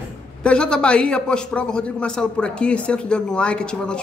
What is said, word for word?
T J Bahia, pós-prova, Rodrigo Marcelo por aqui. Senta o dedo no like, ativa a notificação.